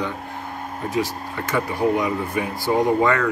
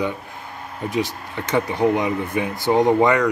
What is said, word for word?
I just I cut the hole out of the vent, so all the wires